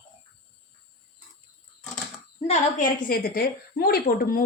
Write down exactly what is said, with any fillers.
இந்த அளவுக்கு இறக்கி சேர்த்துட்டு மூடி போட்டு மூ